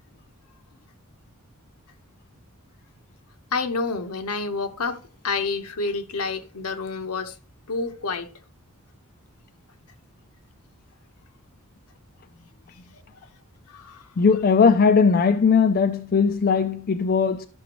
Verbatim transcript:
I know when I woke up, I felt like the room was too quiet. You ever had a nightmare that feels like it was